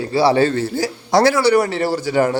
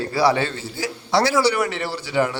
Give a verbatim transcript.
alloy wheel അങ്ങനെയുള്ളൊരു വണ്ടിനെ കുറിച്ചിട്ടാണ്